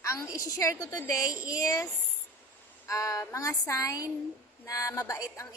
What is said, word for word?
Ang i-share ko today is uh, mga sign na mabait ang